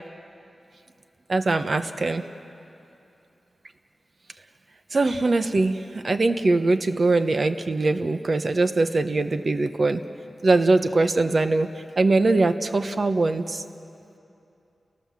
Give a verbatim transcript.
That's what I'm asking. So honestly, I think you're good to go on the I Q level because I just tested you on the basic one. Those are just the questions I know. I mean, I know there are tougher ones.